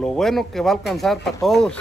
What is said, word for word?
Lo bueno que va a alcanzar para todos.